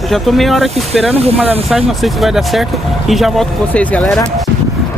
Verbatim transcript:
Já tô meia hora aqui esperando, vou mandar mensagem, não sei se vai dar certo e já volto com vocês, galera.